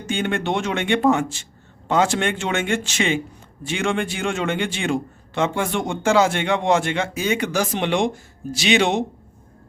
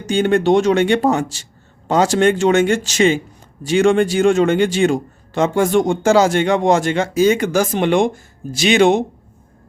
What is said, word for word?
तीन में दो जोड़ेंगे पाँच, पाँच में एक जोड़ेंगे छः, जीरो में जीरो जोड़ेंगे जीरो। तो आपका जो उत्तर आ जाएगा वो आ जाएगा एक दशमलव जीरो